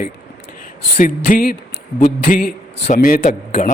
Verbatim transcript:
సిద్ధి బుద్ధి సమేత గణ